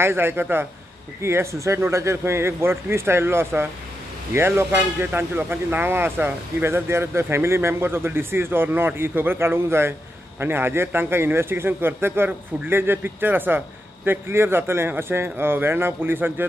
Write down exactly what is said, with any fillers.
आयज आयकता की हे सुसायड नोटाचेर खंय एक बरो ट्विस्ट आयिल्लो आसा. ह्या लोकांक जे तांची लोकांची नांवां आसा ती whether they are the family members of the deceased or not ही खबर काडूंक जाय आनी हाजेर तांकां इन्वेस्टिगेशन करतकर फुडलें जें पिक्चर आसा तें क्लियर जातलें अशें वेर्णा पुलिसांचे